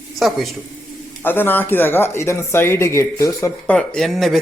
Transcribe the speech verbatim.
ಸಾಕು ಇಷ್ಟು. ಅದನ್ನು ಹಾಕಿದಾಗ ಇದನ್ನು ಸೈಡಿಗೆ ಇಟ್ಟು ಸ್ವಲ್ಪ ಎಣ್ಣೆ